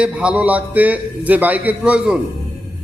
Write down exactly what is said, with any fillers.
ভালো লাগতে যে বাইকের প্রয়োজন